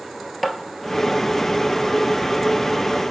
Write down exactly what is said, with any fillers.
(no speech)